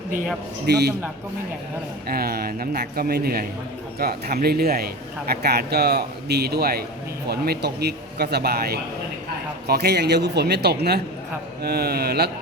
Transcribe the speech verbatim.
ดีครับดีน้ำหนักก็ไม่เหนื่อยเท่าไหร่อ่าน้ำหนักก็ไม่เหนื่อยก็ทำเรื่อยๆอากาศก็ดีด้วยฝนไม่ตกยิ่งก็สบายขอแค่อย่างเดียวคือฝนไม่ตกนะครับเออแล้ว